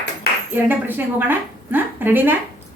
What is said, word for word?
ಎರಡನೇ ಪ್ರಶ್ನೆಗೆ ಹೋಗೋಣ. ರೆಡಿನಾ?